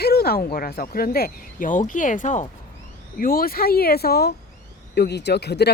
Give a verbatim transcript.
새로 나온 거라서. 그런데 여기에서 요 사이에서 여기 있죠, 겨드랑이